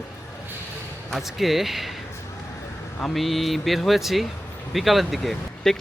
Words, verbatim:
আজকে আমি বের হয়েছি বিকালের দিকে